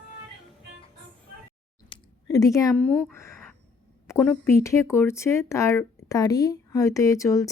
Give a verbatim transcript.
এদিকে আম্মু কোনো পিঠে করছে, তার তারই হয়তো এ চলছে।